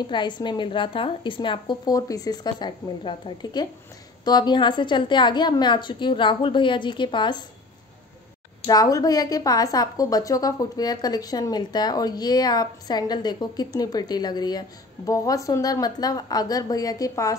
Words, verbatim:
Price में मिल रहा था, इसमें आपको फोर पीसेस का सेट मिल रहा था। ठीक है, तो अब यहाँ से चलते आगे। अब मैं आ चुकी हूँ राहुल भैया जी के पास। राहुल भैया के पास आपको बच्चों का फुटवेयर कलेक्शन मिलता है और ये आप सैंडल देखो कितनी प्रिटी लग रही है, बहुत सुंदर। मतलब अगर भैया के पास